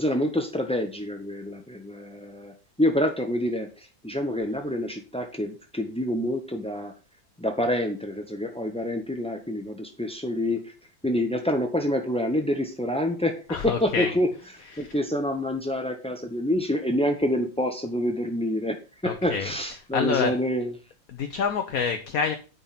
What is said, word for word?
zona molto strategica quella per... eh, Io peraltro, come dire, diciamo che Napoli è una città che, che vivo molto da, da parente, nel senso che ho i parenti là e quindi vado spesso lì, quindi in realtà non ho quasi mai problema né del ristorante Ok. perché, perché sono a mangiare a casa di amici e neanche del posto dove dormire. Ok, Non lo so, allora noi- diciamo che, che hai